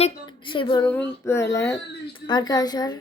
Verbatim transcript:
İlk şey bölümüm böyle. Arkadaşlar